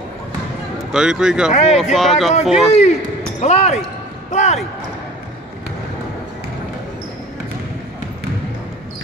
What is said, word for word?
thirty-three got hey, four, five got four. Bilotti, Bilotti.